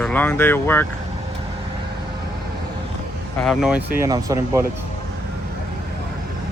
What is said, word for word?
A long day of work. I have no A C and I'm sweating bullets.